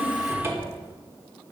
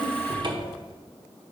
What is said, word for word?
(no speech)